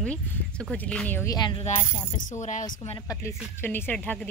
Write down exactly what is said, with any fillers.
सो खुजली नहीं होगी। एंड रुद्रांश यहाँ पे सो रहा है, उसको मैंने पतली सी चुन्नी से ढक दिया।